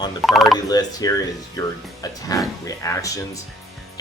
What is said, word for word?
On the priority list here is your attack reactions.